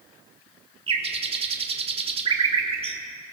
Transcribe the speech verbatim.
(no speech)